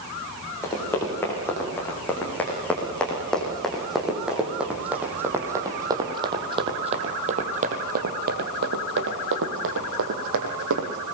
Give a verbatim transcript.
(no speech)